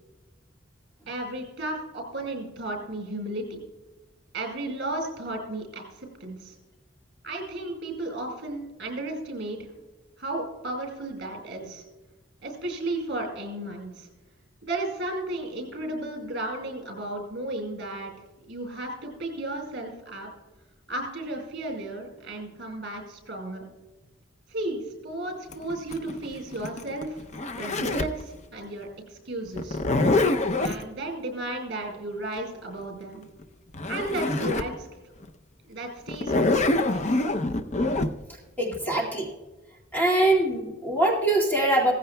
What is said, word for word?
Every tough opponent taught me humility. Every loss taught me acceptance. I think people often underestimate how powerful that is, especially for young minds. There is something incredible grounding about knowing that you have to pick yourself up after a failure and come back stronger. See, sports force you to face yourself, your limits, and your excuses, and then demand that you rise above them. And that's the life skill that stays with you. Exactly. And what you said about